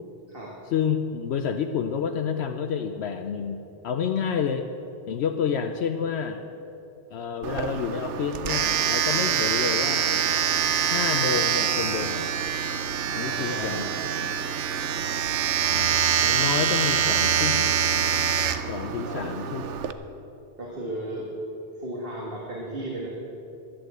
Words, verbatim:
ซึ่งบริษัทญี่ปุ่นก็วัฒนธรรมเขาจะอีกแบบหนึ่งเอาง่ายๆเลยอย่างยกตัวอย่างเช่นว่า เ, เวลาเราอยู่ในออฟฟิศเนี่ยเราก็ไม่เห็นเลยว่าห้าโมงเนี่ยคนเดินนี่คืออย่างน้อยต้องมีสองที่สองถึงสามที่ก็คือฟูลไทม์แบบเต็มที่เลย